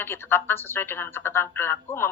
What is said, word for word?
ditetapkan sesuai dengan ketentuan berlaku